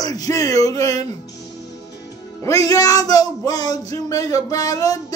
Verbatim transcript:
children. We are the ones who make a better